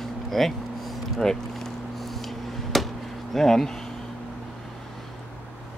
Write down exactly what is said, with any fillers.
Okay, all right. Then